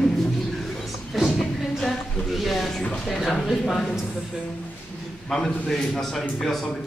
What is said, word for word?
Verschiedene Printer, die stellen andere Sprachen zur Verfügung. Mamy tutaj na sali dwie osoby,